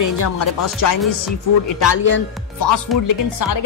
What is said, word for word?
range है हमारे पास, Chinese, sea food, Italian, fast food, लेकिन सारे